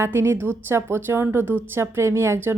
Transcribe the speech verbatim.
তিনি দুধ চা প্রচণ্ড দুধ চা প্রেমী একজন